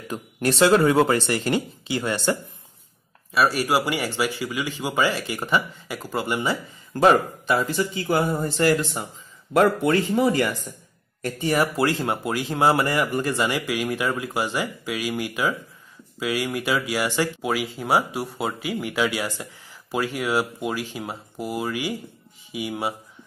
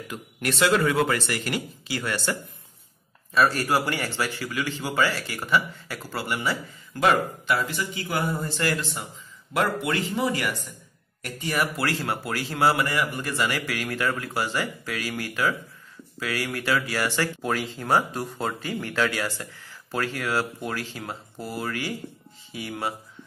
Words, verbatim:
to নিশ্চয়কৈ ধৰিব পাৰিছে এইখিনি কি হৈ আছে আৰু এইটো আপুনি x by three বুলি লিখিব পাৰে একেই কথা একো প্ৰবলেম নাই বাৰু তাৰ পিছত কি কোৱা হৈছে এটো চাও বাৰু পৰিসীমাও দিয়া আছে এতিয়া পৰিসীমা পৰিসীমা মানে আপোনালোকে জানে পেৰিমিটাৰ বুলি কোৱা যায় পেৰিমিটাৰ পেৰিমিটাৰ দিয়া আছে পৰিসীমা two forty মিটাৰ দিয়া আছে পৰিসীমা পৰিসীমা